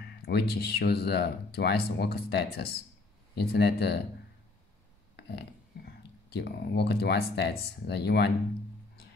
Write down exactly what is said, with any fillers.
which shows the device work status. Internet uh, uh, work device status. The E one